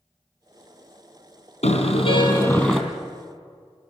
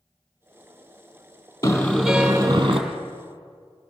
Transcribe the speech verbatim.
(no speech)